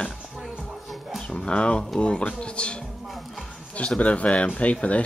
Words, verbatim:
somehow. Oh, look, it's just a bit of um, paper this.